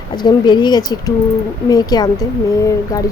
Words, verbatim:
আজকে আমি বেরিয়ে গেছি একটু মেয়েকে আনতে, মেয়ের গাড়ি